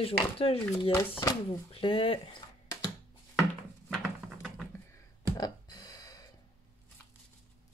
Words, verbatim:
jour de juillet, s'il vous plaît. Hop.